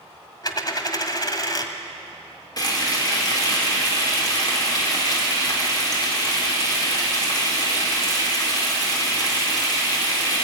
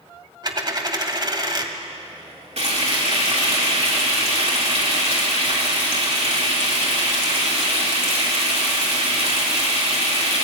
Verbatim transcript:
(no speech)